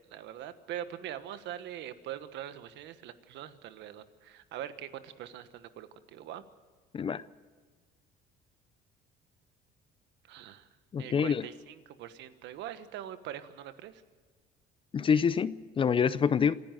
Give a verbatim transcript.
la verdad. Pero pues mira, vamos a darle poder controlar las emociones de las personas a tu alrededor. A ver qué cuántas personas están de acuerdo contigo, ¿va? Va. Ok. El cuarenta y cinco por ciento. Igual sí está muy parejo, ¿no lo crees? Sí, sí, sí. La mayoría se fue contigo.